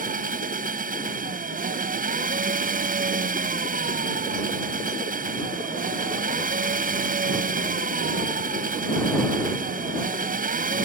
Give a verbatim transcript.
(no speech)